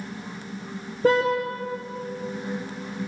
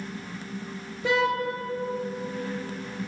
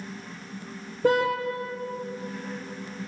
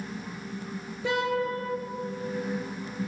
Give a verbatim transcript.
(no speech)